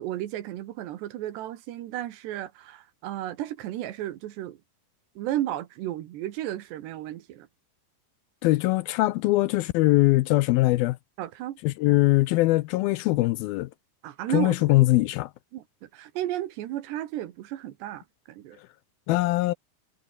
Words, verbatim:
我理解肯定不可能说特别高薪，但是，呃，但是肯定也是就是温饱有余，这个是没有问题的。对，就差不多就是叫什么来着？小康就是这边的中位数工资，啊，那我中位数工资以上。对那边贫富差距也不是很大，感觉。呃。